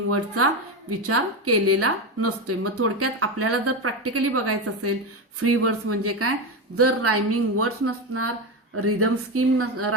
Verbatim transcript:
वरचा विचार केलेला नसतोय। मग थोडक्यात आपल्याला जर प्रॅक्टिकली बघायचं असेल फ्री वर्ड्स म्हणजे काय, जर रायमिंग वर्ड्स नसणार, रिदम स्कीम